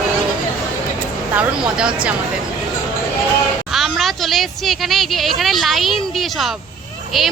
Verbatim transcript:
দারুণ মজা হচ্ছে আমাদের। আমরা চলে এসেছি এখানে, এই যে এখানে লাইন দিয়ে সব